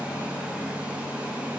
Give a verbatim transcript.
(no speech)